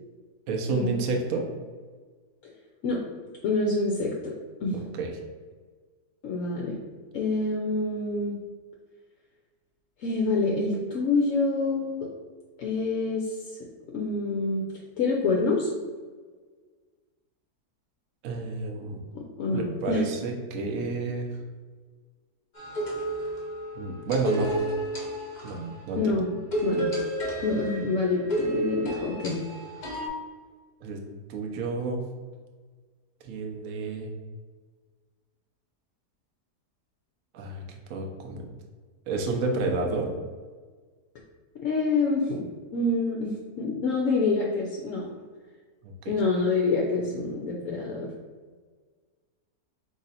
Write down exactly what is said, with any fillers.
¿Es un insecto? No, no es un insecto. Ok. Vale. Em, eh, vale, el tuyo es... mm, ¿tiene cuernos Em, o, o Me no? parece que... mm, Bueno, no, no, no tiene. No, vale. Mm, Vale, eh, ok. El tuyo tiene... Ay, ¿qué puedo comentar? ¿Es un depredador? Em, mm, no diría que es... No, Ok. no, no diría que es un depredador.